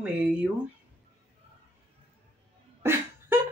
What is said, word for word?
meio.